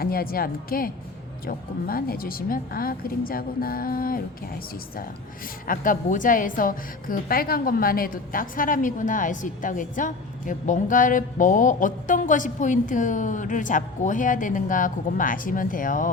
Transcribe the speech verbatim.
많이 하지 않게 조금만 해주시면 아 그림자구나 이렇게 알 수 있어요. 아까 모자에서 그 빨간 것만 해도 딱 사람이구나 알 수 있다고 했죠. 뭔가를 뭐 어떤 것이 포인트를 잡고 해야 되는가 그것만 아시면 돼요.